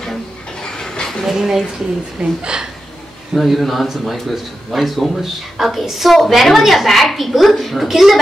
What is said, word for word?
Very nicely explained. No, you didn't answer my question. Why so much? Okay, so wherever they are bad people, huh. to kill the